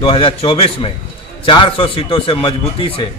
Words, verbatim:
दो हज़ार चौबीस में चार सौ सीटों से मजबूती से